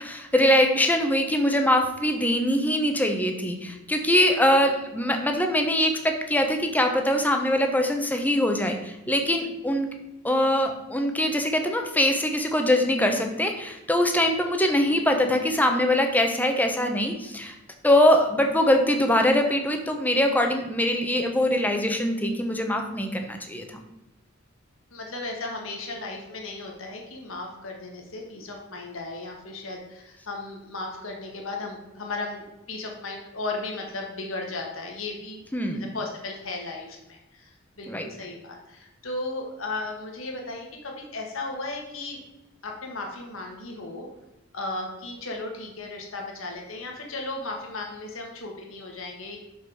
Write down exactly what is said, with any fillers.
Realisation हुई कि मुझे माफ़ी देनी ही नहीं चाहिए थी। क्योंकि अ, म मतलब मैंने ये एक्सपेक्ट किया था कि क्या पता वो सामने वाला पर्सन सही हो जाए। लेकिन उन अ, उनके जैसे कहते हैं ना फेस से किसी को जज नहीं कर सकते, तो उस टाइम पे मुझे नहीं पता था कि सामने वाला कैसा है, कैसा नहीं। तो बट वो गलती दोबारा रिपीट हुई तो मेरे अकॉर्डिंग मेरे लिए वो रियलाइज़ेशन थी कि मुझे माफ़ नहीं करना चाहिए था। मतलब ऐसा हमेशा लाइफ में नहीं होता है कि माफ कर देने से पीस ऑफ माइंड आए, या फिर शायद हम माफ करने के बाद हम हमारा पीस ऑफ माइंड और भी मतलब बिगड़ जाता है, ये भी हुँ, मतलब पॉसिबल है लाइफ में। बिल्कुल राइट। सही बात। तो आ, मुझे ये बताइए कि कभी ऐसा हुआ है कि आपने माफी मांगी हो, आ, कि चलो ठीक है रिश्ता बचा लेते हैं, या फिर चलो माफी मांगने से हम छोटे नहीं हो जाएंगे,